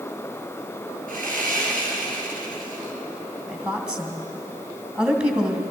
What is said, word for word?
I thought so. Other people have